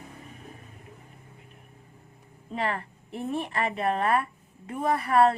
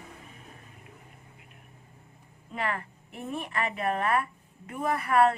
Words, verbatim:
Nah, ini adalah dua hal